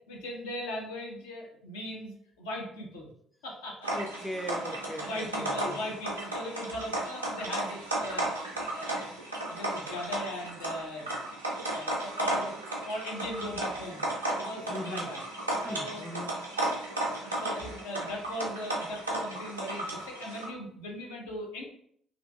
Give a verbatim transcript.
which in their language uh, means white people. Okay, okay, White people, okay. white people. So it was also they had this uh, this brother and uh, uh, all, all Indian go back home, all came back. So uh, that was uh, that was something very interesting. And when you when we went to Eng-